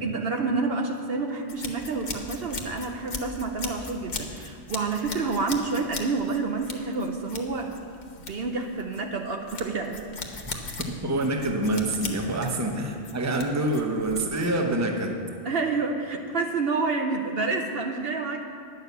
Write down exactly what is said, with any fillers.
جدا، رغم ان انا بقى شخصيا ما بحبش النكد والفرفشه، بس انا بحب اسمع تامر عاشور جدا. وعلى فكره هو عنده شويه اغاني والله رومانسي حلوه، بس هو بينجح في النكد اكتر يعني. هو نكد رومانسي، هو احسن حاجه عنده الرومانسيه بنكد. ايوه، تحس ان هو يعني دارسها مش جاي معاك